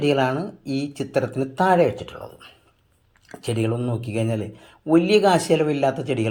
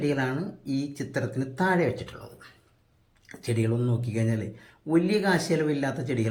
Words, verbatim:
ചെടികളാണ് ഈ ചിത്രത്തിന് താഴെ വെച്ചിട്ടുള്ളത്. ചെടികളൊന്ന് നോക്കിക്കഴിഞ്ഞാൽ വലിയ കാശ് ചിലവില്ലാത്ത ചെടികൾ